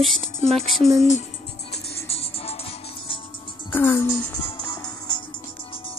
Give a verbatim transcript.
Just maximum um